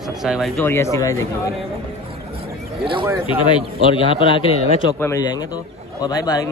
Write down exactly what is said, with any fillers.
अच्छा है भाई, जोरिया सिवाय देखिए। ठीक है भाई, और यहाँ पर आके ले लेना, चौक पे मिल जाएंगे तो। और भाई बार्गेनिंग